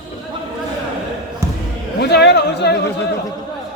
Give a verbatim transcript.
먼저 해라, 먼저 해라, 먼저 해라.